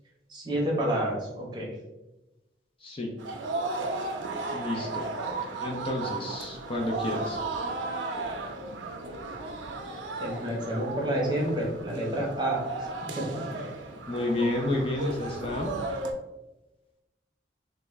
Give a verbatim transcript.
Siete palabras, ok. Sí, listo. Entonces, cuando quieras. Empecemos por la de siempre, la letra A. Muy bien, muy bien, esa está.